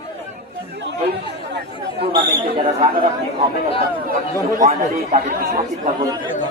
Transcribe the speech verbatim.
টুর্নামেন্টে যারা runner up নিয়ে হবে তাদের প্রতিযোগিতা করে